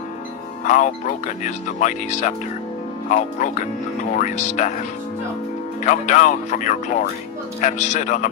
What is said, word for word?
How broken is the mighty scepter, how broken the glorious staff. Come down from your glory, and sit on the